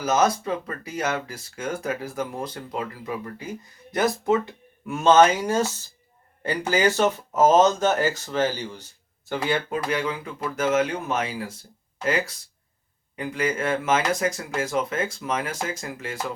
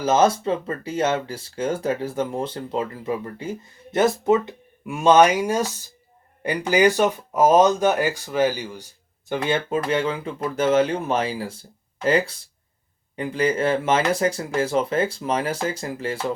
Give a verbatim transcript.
last property I have discussed, that is the most important property. Just put minus in place of all the x values. So we have put, we are going to put the value minus x in place, uh, minus x in place of x, minus x in place of